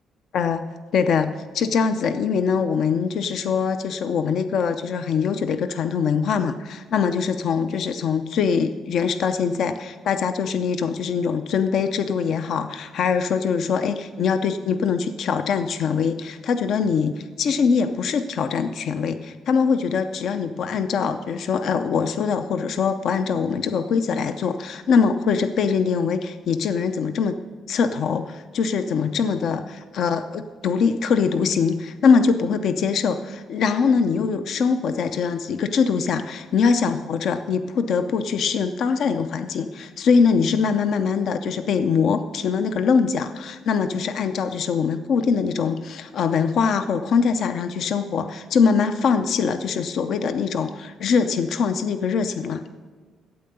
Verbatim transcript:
呃，对的，是这样子。因为呢，我们就是说，就是我们的一个就是很悠久的一个传统文化嘛。那么就是从就是从最原始到现在，大家就是那种就是那种尊卑制度也好，还是说就是说，哎，你要对你不能去挑战权威。他觉得你其实你也不是挑战权威，他们会觉得只要你不按照就是说，呃，我说的，或者说不按照我们这个规则来做，那么会是被认定为你这个人怎么这么侧头，就是怎么这么的呃独立特立独行，那么就不会被接受。然后呢，你又有生活在这样子一个制度下，你要想活着，你不得不去适应当下的一个环境。所以呢，你是慢慢慢慢的就是被磨平了那个棱角，那么就是按照就是我们固定的那种呃文化啊或者框架下，然后去生活，就慢慢放弃了就是所谓的那种热情创新的一个热情了。